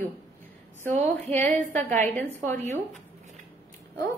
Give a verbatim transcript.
you. So here is the guidance for you. Okay.